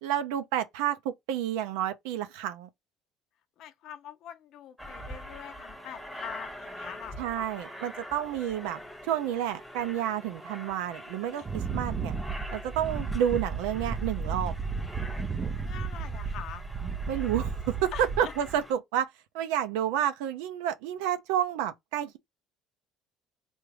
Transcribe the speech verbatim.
เราดู แปด ภาคทุกปีอย่างน้อยปีละครั้ง หมายความว่าวนดูไปเรื่อย ๆ ทั้ง แปด ภาค อย่างเงี้ยเหรอใชคะ? ่ มันจะต้องมีแบบช่วงนี้แหละ กันยาถึงธันวาเนี่ย หรือไม่ก็คริสต์มาสเนี่ย เราจะต้องดูหนังเรื่องเนี้ย หนึ่ง รอบ เพื่ออะไรอะคะ? ไม่รู้ มันสนุกมาก เราอยากดูมาก คือยิ่งแบบ ยิ่งถ้าช่วงแบบใกล้ คริ